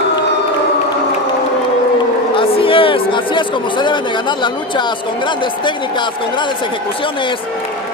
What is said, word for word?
Así es, así es como se deben de ganar las luchas, con grandes técnicas, con grandes ejecuciones.